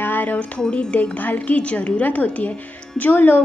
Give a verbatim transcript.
प्यार और थोड़ी देखभाल की ज़रूरत होती है। जो लोग